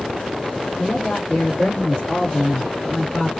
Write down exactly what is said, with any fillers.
When I got there, the bedroom was all done. My father